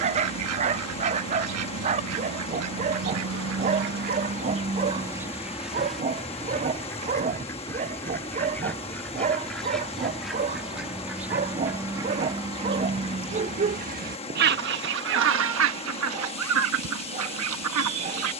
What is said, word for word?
(no speech)